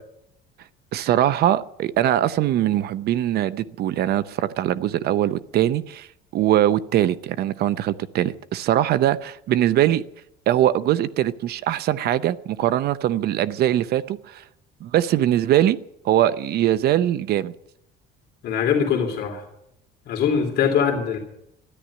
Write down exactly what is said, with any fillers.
الصراحة أنا أصلا من محبين ديدبول، يعني أنا اتفرجت على الجزء الأول والتاني و- والتالت، يعني أنا كمان دخلت التالت. الصراحة ده بالنسبة لي هو الجزء التالت مش أحسن حاجة مقارنة بالأجزاء اللي فاتوا، بس بالنسبة لي هو يزال جامد. انا عجبني كله بصراحه. اظن التالت واحد